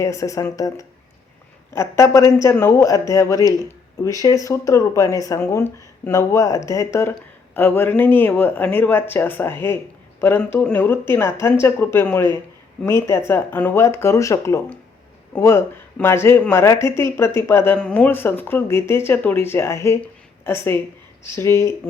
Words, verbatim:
असे सांगतात. आत्तापर्यंतच्या नऊ अध्यायावरील विषय सूत्ररूपाने सांगून नववा अध्याय तर अवर्णनीय व अनिर्वाच्य असा आहे, परंतु निवृत्तीनाथांच्या कृपेमुळे मी त्याचा अनुवाद करू शकलो व माझे मराठीतील प्रतिपादन मूळ संस्कृत गीतेच्या तोडीचे आहे असे श्री